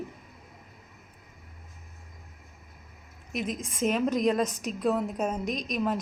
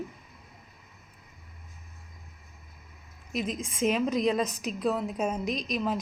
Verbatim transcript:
ఇది సేమ్ రియలిస్టిక్గా ఉంది కదండి. ఈ మనిషి